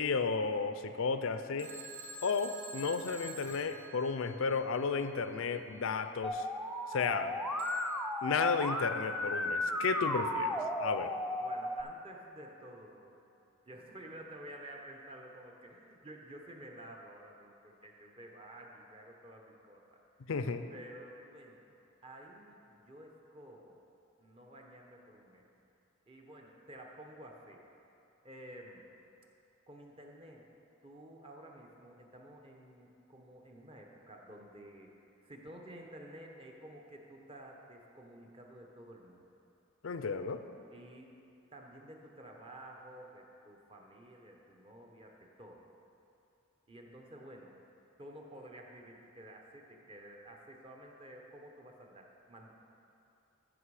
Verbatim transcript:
o cicote así, o no usar el internet por un mes, pero hablo de internet, datos, o sea, nada de internet por un mes. ¿Qué tú prefieres? A ver. Bueno, antes de todo, yo primero te voy a leer pensando como que yo, yo sí me lavo, porque yo te baño y hago todas mis cosas. Pero ahí yo escojo no bañarme por un mes. Y bueno, te la pongo así. Eh, con internet, tú ahora mismo estamos en, como en una época donde si tú no tienes internet es como que tú estás descomunicado de todo el mundo. Entiendo. Y también de tu trabajo, de tu familia, de tu novia, de todo. Y entonces, bueno, tú no podrías vivir así, que así solamente cómo tú vas a andar.